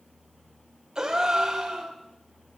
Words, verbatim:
(no speech)